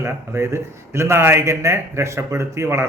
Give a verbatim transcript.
അതായത് ഇതിൽ നായകനെ രക്ഷപ്പെടുത്തി വളർ